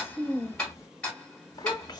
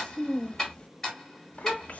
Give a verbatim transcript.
Hmm.